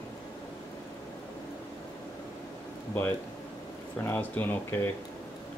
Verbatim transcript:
but for now it's doing okay.